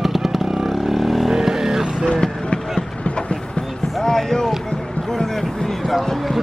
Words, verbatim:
Dai, oh, ancora non è finita.